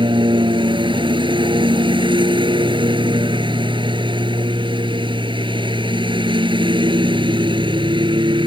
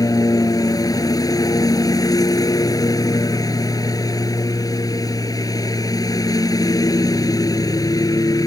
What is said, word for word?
(no speech)